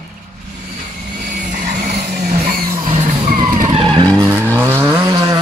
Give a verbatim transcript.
(no speech)